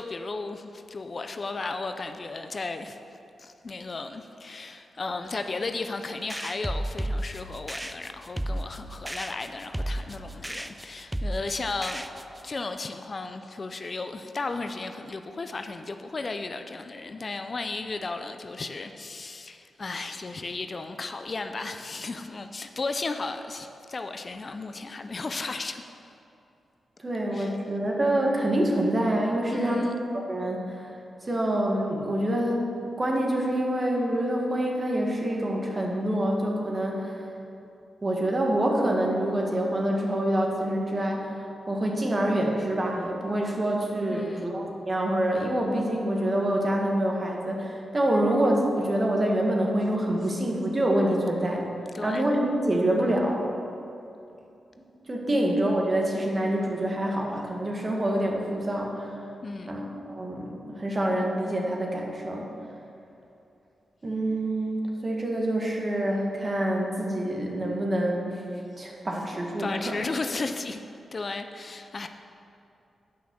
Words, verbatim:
比如就我说吧，我感觉在那个嗯，在别的地方肯定还有非常适合我的，然后跟我很合得来的，然后谈得拢的人。呃，像这种情况，就是有大部分时间可能就不会发生，你就不会再遇到这样的人。但万一遇到了，就是，唉，就是一种考验吧。嗯，不过幸好在我身上目前还没有发生。对，我觉得肯定存在啊，因为世界上这么多人，就我觉得关键就是因为我觉得婚姻它也是一种承诺，就可能，我觉得我可能如果结婚了之后遇到此生挚爱，我会敬而远之吧，也不会说去主动怎么样，或者因为我毕竟我觉得我有家庭，我有孩子，但我如果我觉得我在原本的婚姻中很不幸福，就有问题存在，然后这问题解决不了。就电影中，我觉得其实男女主角还好吧，可能就生活有点枯燥，嗯，然后很少人理解他的感受，嗯，所以这个就是看自己能不能把持住，把持住自己，对，哎，